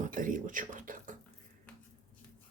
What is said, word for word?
на тарілочку так.